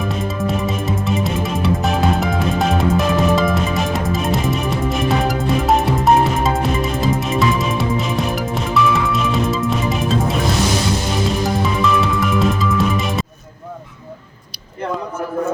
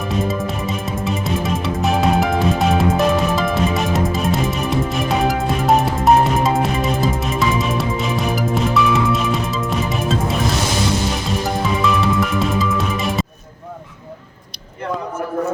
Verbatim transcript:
(no speech)